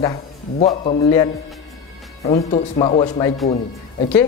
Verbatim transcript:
dah buat pembelian untuk smartwatch Miko ni. Okey.